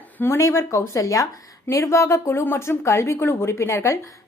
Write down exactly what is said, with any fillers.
முனைவர் கௌசல்யா, நிர்வாக குழு மற்றும் கல்விக்குழு உறுப்பினர்கள்,